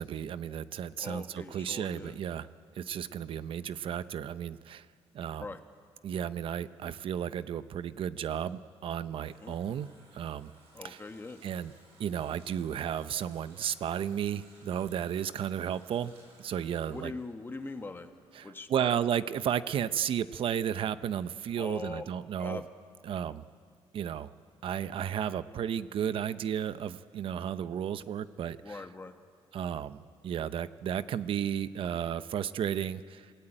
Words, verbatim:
Be I mean, that that sounds so Okay, so cliche, but yeah. yeah, it's just gonna be a major factor. I mean, um, Right. yeah, I mean, I I feel like I do a pretty good job on my Mhm. own, um, Okay, yeah. and, you know, I do have someone spotting me, though, that is kind of helpful. So, yeah, What do like you what do you mean by that? Which well, spotting you? like, if I can't see a play that happened on the field and I Oh, don't got know, it. um, you know, I I have a pretty good idea of, you know, how the rules work, but, Right, right. um, yeah, that that can be, uh, frustrating.